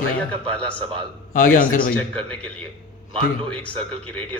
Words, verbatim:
भैया का पहला सवाल आ गया आंसर भाई चेक करने के लिए मान लो एक सर्कल की रेडियस